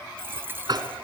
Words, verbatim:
(no speech)